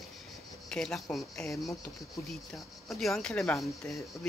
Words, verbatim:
che l'acqua è molto più pulita. Oddio, anche Levante,